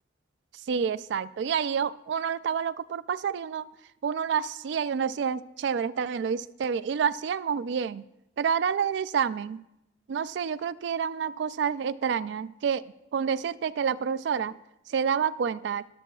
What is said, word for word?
Sí, exacto. Y ahí o- uno estaba loco por pasar y uno, uno lo hacía y uno decía, chévere, está bien, lo hice bien. Y lo hacíamos bien. Pero ahora en el examen, no sé, yo creo que era una cosa extraña, que con decirte que la profesora se daba cuenta